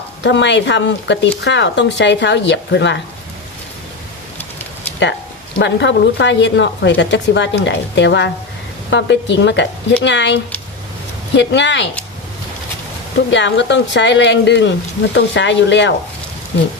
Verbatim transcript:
ทำไมทำกระติบข้าวต้องใช้เท้าเหยียบเพิ่นว่ากะบรรพบุรุษพาเฮ็ดเนาะข่อยกะจักสิว่าจังไดแต่ว่าความเป็นจริงมันกะเฮ็ดง่ายเฮ็ดง่ายทุกอย่างก็ต้องใช้แรงดึงมันต้องใช้อยู่แล้วนี่